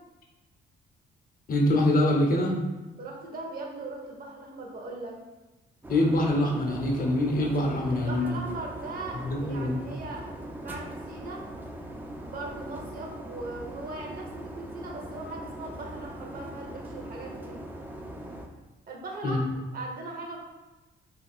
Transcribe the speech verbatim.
انت رحت دهب قبل كده؟ رحت دهب يا ابني ورحت البحر الاحمر بقول لك. ايه البحر الاحمر يعني ايه؟ كلميني، ايه البحر الاحمر يعني البحر ايه؟ الاحمر ده يعني هي بعد سينا برضه مصيف، وهو يعني نفس فكره سينا، بس هو حاجه اسمها البحر الاحمر بقى فيها القرش والحاجات دي. البحر الاحمر مم. عندنا حاجه